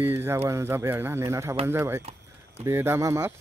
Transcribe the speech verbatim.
जाबानो जाबाय आरोना नेना थाबानो जाबाय बे दा मा मास